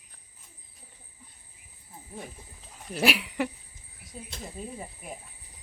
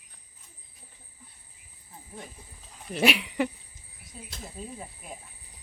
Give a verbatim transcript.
പക്ഷെ ചെറിയ ചക്കയാണ്.